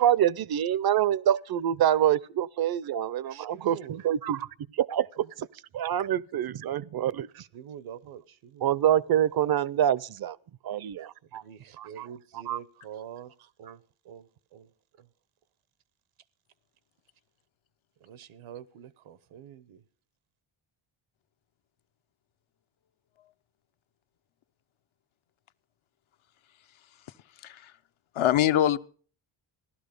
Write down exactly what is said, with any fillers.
آریا دیدی منم انداخت تو رو در وایسی گفت فری جان بدم من گفتم همه سیویسان مالی چی بود آقا چی بود مذاکره کننده عزیزم آریا ریخته بود زیر کارت اوه اوه اوه داداش این همه پول کافه میدی امیرال